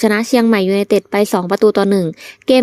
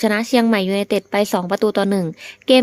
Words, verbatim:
ชนะเชียงใหม่ยูไนเต็ดไปสองประตูต่อหนึ่งเกม